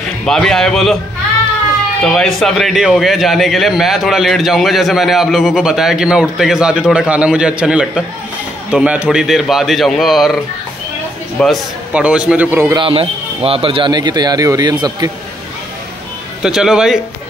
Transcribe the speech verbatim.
भाभी आए बोलो। तो भाई सब रेडी हो गए जाने के लिए। मैं थोड़ा लेट जाऊंगा, जैसे मैंने आप लोगों को बताया कि मैं उठते के साथ ही थोड़ा खाना मुझे अच्छा नहीं लगता, तो मैं थोड़ी देर बाद ही जाऊंगा। और बस पड़ोस में जो प्रोग्राम है वहाँ पर जाने की तैयारी हो रही है इन सबकी। तो चलो भाई